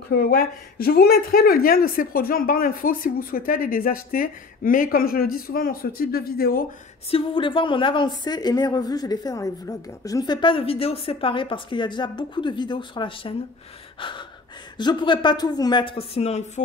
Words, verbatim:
Donc, euh, ouais, je vous mettrai le lien de ces produits en barre d'infos si vous souhaitez aller les acheter. Mais comme je le dis souvent dans ce type de vidéo, si vous voulez voir mon avancée et mes revues, je les fais dans les vlogs. Je ne fais pas de vidéos séparées parce qu'il y a déjà beaucoup de vidéos sur la chaîne. Je ne pourrais pas tout vous mettre, sinon il faut